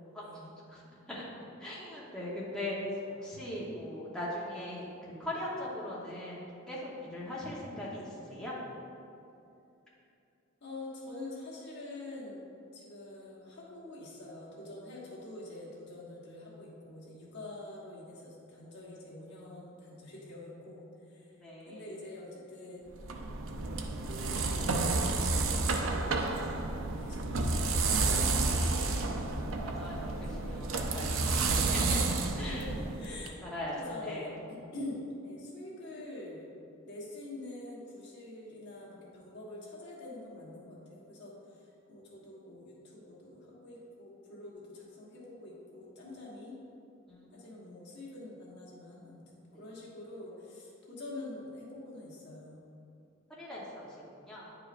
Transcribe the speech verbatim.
네. 근데 혹시 뭐 나중에 그 커리어적으로는 계속 일을 하실 생각이 있으세요? 어 저는 사실은 지금 하고 있어요. 도전해 저도 이제 도전을 늘 하고 있고 이제 육아로 인해서 좀 단절이 이제 오 년 단절이 되어 있고 근데 네. 이제 어쨌든 그 계속 하고 있습니다. 맞아요. 계속 도전해야죠. 알아야죠. 그래서 예. 예 수익을 낼 수 있는 구실이나 뭐 이렇게 방법을 찾아야 되는 건 맞는 것 같아요. 그래서 뭐 저도 뭐 유튜버도 하고 있고 블로그도 작성해 보고 있고 짬짬이. 하지만 뭐 음. 수익은 안 나지만 아무튼 뭐 네. 그런 식으로 도전은 해 보고는 있어요. 프리랜서 시군요.